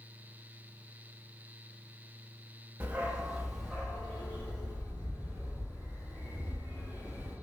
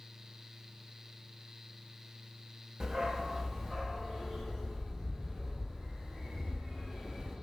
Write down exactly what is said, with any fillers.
(no speech)